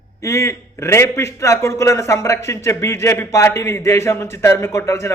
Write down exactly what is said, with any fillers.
ఈ రేపిస్ట్ కొడుకులను సంరక్షించే బీజేపీ పార్టీని దేశం నుంచి తరిమి కొట్టాల్సిన